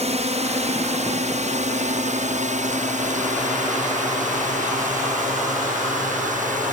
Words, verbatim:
(no speech)